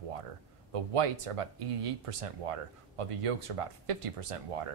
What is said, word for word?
water. The whites are about eighty-eight percent water, while the yolks are about fifty percent water.